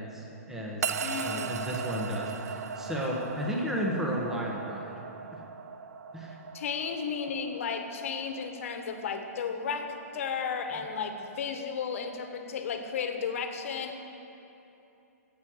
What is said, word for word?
as as uh, as this one does. So I think you're in for a wild ride. Change meaning like change in terms of like director and like visual interpretation, like creative direction,